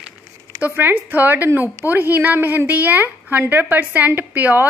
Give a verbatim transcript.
तो friends third Nupur हीना मेहंदी है, hundred percent pure